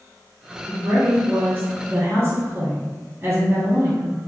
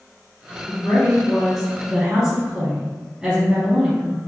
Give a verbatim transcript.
Rhodes was "the house of play", as in Babylonia.